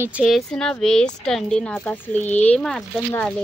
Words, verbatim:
చేసిన వేస్ట్ అండి. నాకు అసలు ఏమీ అర్థం కాలేదు.